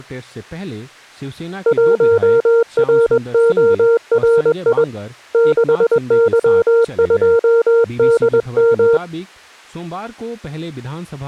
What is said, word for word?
Test से पहले शिवसेना के दो विधायक श्याम सुंदर शिंदे और संजय बांगर एकनाथ शिंदे के साथ चले गए। बीबीसी की खबर के मुताबिक सोमवार को पहले विधानसभा